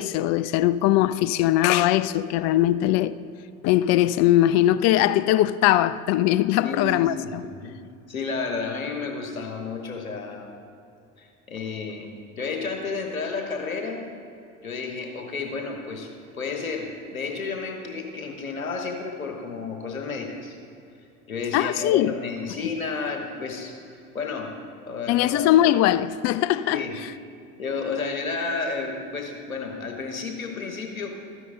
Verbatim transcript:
o de ser como aficionado a eso, que realmente le, le interese. Me imagino que a ti te gustaba también la Sí, sí, sí. programación. Sí, la verdad a mí me gustaba mucho, o sea, eh, yo de hecho antes de entrar a la carrera, yo dije, ok, bueno, pues puede ser. De hecho yo me incli- inclinaba siempre por como cosas médicas. Yo decía, Ah, no, bueno, sí, medicina, pues, bueno, eh, en eso somos normalmente, iguales. sí. Yo, o sea, yo era, eh, pues, bueno, al principio, principio.